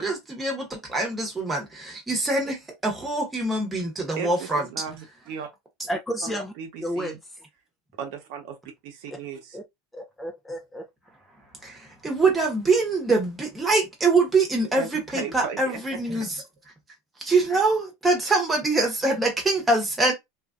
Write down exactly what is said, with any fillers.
just to be able to climb this woman. You send a whole human being to the Yes, this is forefront. now the I could see front of B B your C words. on the front of B B C News. It would have been the big, like, it would be in every Every paper, paper, yeah. every news. You know, that somebody has said, the king has said,